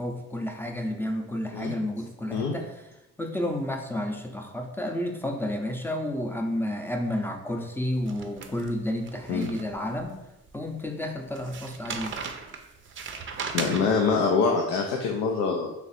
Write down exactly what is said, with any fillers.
هو في كل حاجة، اللي بيعمل كل حاجة، الموجود في كل حتة. إمم. قُلت لهم: "بس معلش اتأخرت." قالوا لي: "اتفضل يا باشا." وقام أمّن على الكرسي وكُلّه ادّاني التحية إمم. للعلم، وقُمت داخل طالع في فصل عادي جدًا. لأ ما ما أروعك، أنا فاكر مرّة